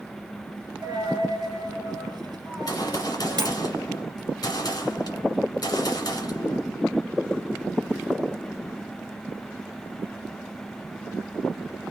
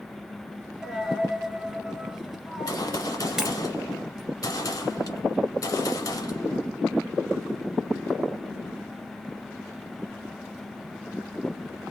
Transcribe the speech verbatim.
(no speech)